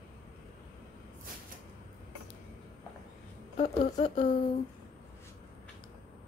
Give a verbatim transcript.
Uh-oh, uh-oh.